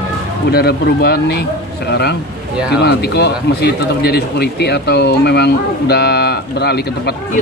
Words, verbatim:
Udah ada perubahan nih sekarang. Ya, gimana Tiko, masih tetap jadi security atau memang udah beralih ke tempat